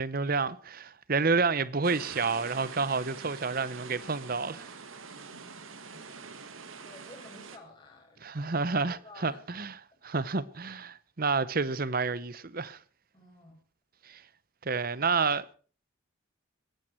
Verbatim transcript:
人流量，人流量也不会小，然后刚好就凑巧让你们给碰到了。哈哈哈哈哈，那确实是蛮有意思的。对，那